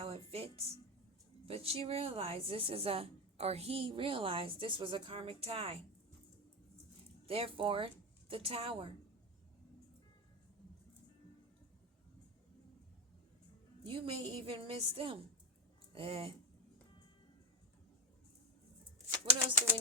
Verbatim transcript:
how it fits. But she realized this is a, or he realized this was a karmic tie. Therefore, the Tower. You may even miss them. Eh. What else do we